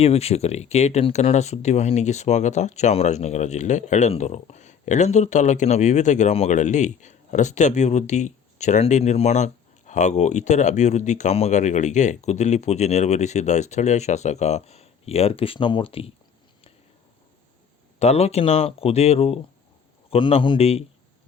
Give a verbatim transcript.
ವೀಕ್ಷಕರೇ, K ten Kannada ಸುದ್ದಿವಾಹಿನಿಗೆ ಸ್ವಾಗತ. ಚಾಮರಾಜನಗರ ಜಿಲ್ಲೆ ಯಳಂದೂರು ಯಳಂದೂರು ತಾಲೂಕಿನ ವಿವಿಧ ಗ್ರಾಮಗಳಲ್ಲಿ ರಸ್ತೆ ಅಭಿವೃದ್ಧಿ, ಚರಂಡಿ ನಿರ್ಮಾಣ ಹಾಗೂ ಇತರ ಅಭಿವೃದ್ಧಿ ಕಾಮಗಾರಿಗಳಿಗೆ ಗುದ್ದಲಿ ಪೂಜೆ ನೆರವೇರಿಸಿದ ಸ್ಥಳೀಯ ಶಾಸಕ ಆರ್ ಕೃಷ್ಣಮೂರ್ತಿ. ತಾಲೂಕಿನ ಕುದೇರು, ಕೊನ್ನಹುಂಡಿ,